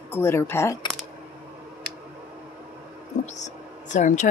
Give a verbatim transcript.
glitter pack. Oops. Sorry, I'm trying